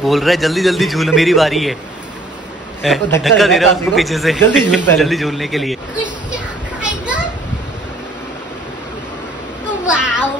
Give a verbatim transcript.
बोल रहा है जल्दी जल्दी झूल, मेरी बारी है। धक्का दे रहा है उसको पीछे से, जल्दी झूल, जल्दी झूलने के लिए।